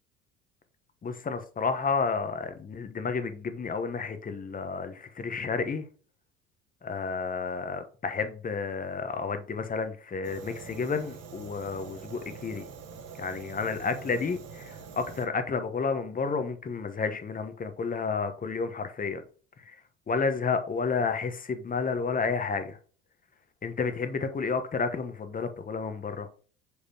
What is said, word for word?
بص انا الصراحه دماغي بتجيبني قوي ناحيه ال- الفطير الشرقي. أه بحب آه، اودي مثلا في ميكس جبن و- وسجق كيري. يعني انا الاكله دي اكتر اكله باكلها من بره، وممكن ما ازهقش منها، ممكن اكلها كل يوم حرفيا، ولا ازهق ولا احس بملل ولا اي حاجه. انت بتحب تاكل ايه؟ اكتر اكله مفضله بتاكلها من بره؟